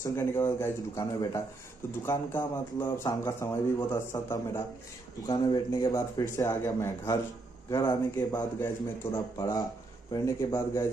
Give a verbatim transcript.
करने के बाद गाइस दुकान में बैठा तो दुकान का मतलब शाम का समय भी बहुत अच्छा था मेरा। दुकान में बैठने के बाद फिर से आ गया मैं घर। घर आने के बाद गाइस मैं थोड़ा पढ़ा। पढ़ने के बाद गाइस